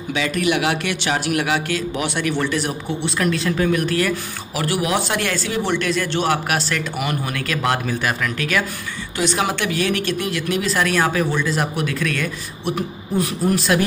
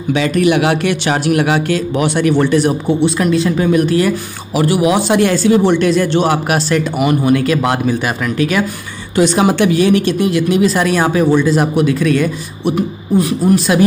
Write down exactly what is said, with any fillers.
Battery लगा के charging लगा के बहुत सारी वोल्टेज आपको उस कंडीशन पे मिलती है, और जो बहुत सारी ऐसी भी वोल्टेज है जो आपका सेट ऑन होने के बाद मिलता है फ्रेंड, ठीक है। तो इसका मतलब ये नहीं कितनी जितनी भी सारी यहाँ पे वोल्टेज आपको दिख रही है उन, उन, उन सभी